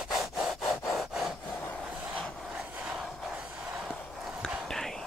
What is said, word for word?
Good night.